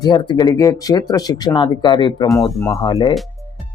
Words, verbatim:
ವಿದ್ಯಾರ್ಥಿಗಳಿಗೆ ಕ್ಷೇತ್ರ ಶಿಕ್ಷಣಾಧಿಕಾರಿ ಪ್ರಮೋದ್ ಮಹಾಲೆ,